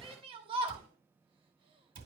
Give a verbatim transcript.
Leave me alone!